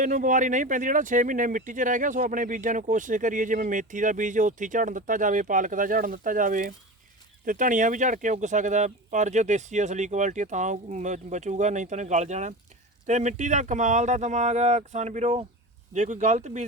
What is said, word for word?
ਇਹਨੂੰ ਬਿਮਾਰੀ ਨਹੀਂ ਪੈਂਦੀ। ਜਿਹੜਾ ਛੇ ਮਹੀਨੇ ਮਿੱਟੀ 'ਚ ਰਹਿ ਗਿਆ ਸੋ ਆਪਣੇ ਬੀਜਾਂ ਨੂੰ ਕੋਸ਼ਿਸ਼ ਕਰੀਏ ਜਿਵੇਂ ਮੇਥੀ ਦਾ ਬੀਜ ਉੱਥੇ ਝਾੜਨ ਦਿੱਤਾ ਜਾਵੇ, ਪਾਲਕ ਦਾ ਝਾੜਨ ਦਿੱਤਾ ਜਾਵੇ ਤੇ ਧਨੀਆ ਵੀ ਝੜ ਕੇ ਉੱਗ ਸਕਦਾ, ਪਰ ਜੇ ਦੇਸੀ ਅਸਲੀ ਕੁਆਲਿਟੀ ਤਾਂ ਬਚੂਗਾ, ਨਹੀਂ ਤਾਂ ਉਹਨੇ ਗਲ ਜਾਣਾ। ਤੇ ਮਿੱਟੀ ਦਾ ਕਮਾਲ ਦਾ ਦਿਮਾਗ ਆ ਕਿਸਾਨ ਵੀਰੋ। ਜੇ ਕੋਈ ਗਲਤ ਬੀਜ